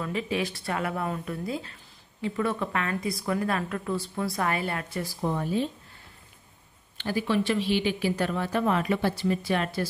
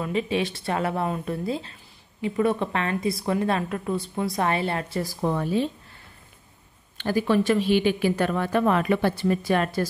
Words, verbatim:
చేసుకోండి, టేస్ట్ చాలా బాగుంటుంది. ఇప్పుడు ఒక ప్యాన్ తీసుకొని దాంట్లో టూ స్పూన్స్ ఆయిల్ యాడ్ చేసుకోవాలి. అది కొంచెం హీట్ ఎక్కిన తర్వాత వాటిలో పచ్చిమిర్చి యాడ్ చేసుకోవాలి.